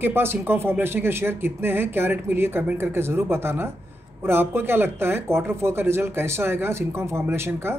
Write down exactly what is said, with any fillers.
आपके पास income formulation के share कितने हैं, क्या रेट मिली है, कमेंट करके ज़रूर बताना। और आपको क्या लगता है क्वार्टर फोर का रिजल्ट कैसा आएगा इनकम फॉर्मुलेशन का,